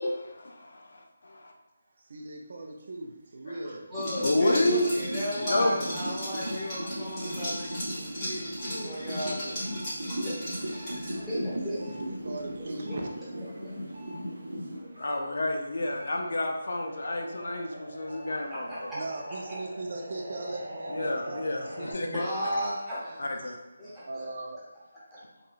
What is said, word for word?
C J Carter Truth, for real. Well, boy, get that one. I don't like being on the phone about it. Oh, God. Oh, hey, yeah, I'm getting off the phone to I tonight. So it's a game. Nah, peace in this place I take y'all at. Yeah, yeah. Bye. All right, sir. Uh,